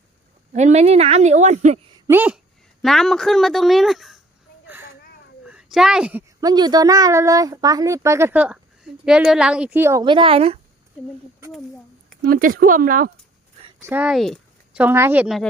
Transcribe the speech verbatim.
เห็นไหมนี่น้ำนี่อ้วนนี่น้ำมันขึ้นมาตรงนี้แล้วใช่มันอยู่ต่อหน้าเราเลยไปรีบไปกันเถอะเดี๋ยวเร็วหลังอีกทีออกไม่ได้นะมันจะท่วมเรามันจะท่วมเราใช่ชงหาเห็ดหน่อย